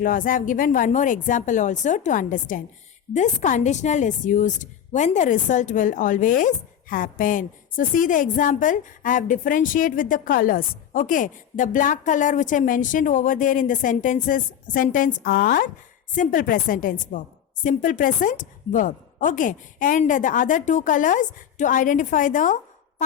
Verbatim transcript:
clause. I have given one more example also to understand. This conditional is used when the result will always happen. So see the example. I have differentiated with the colors. Okay, the black color which I mentioned over there in the sentences sentence are simple present tense verb. Simple present verb. Okay, and the other two colors to identify the